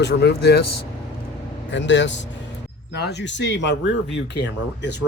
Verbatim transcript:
Remove this and this. Now, as you see, my rear view camera is